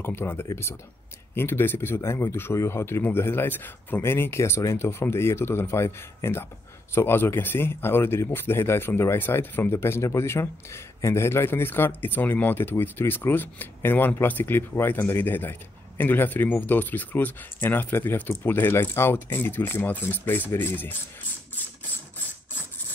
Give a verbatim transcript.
Welcome to another episode. In today's episode, I'm going to show you how to remove the headlights from any Kia Sorento from the year two thousand five and up. So as you can see, I already removed the headlight from the right side, from the passenger position, and the headlight on this car, it's only mounted with three screws and one plastic clip right underneath the headlight. And you'll have to remove those three screws, and after that you have to pull the headlight out and it will come out from its place very easy.